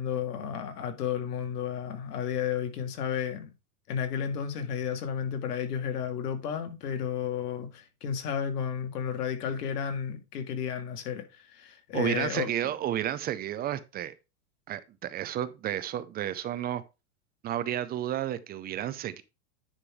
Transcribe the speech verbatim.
a, a todo el mundo a, a día de hoy. Quién sabe, en aquel entonces la idea solamente para ellos era Europa, pero quién sabe con, con lo radical que eran, que querían hacer. Hubieran Eh, o- seguido, hubieran seguido, este, eh, de eso, de eso, de eso no, no habría duda de que hubieran seguido.